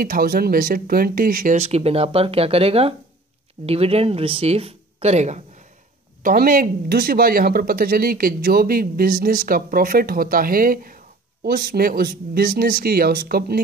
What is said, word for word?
Thousand में से twenty shares की बिना पर क्या करेगा, डिविडेंड रिसीव करेगा। तो हमें एक दूसरी बात यहाँ पर पता चली कि जो भी बिजनेस का प्रॉफिट होता है उसमें उस बिजनेस की या उस कंपनी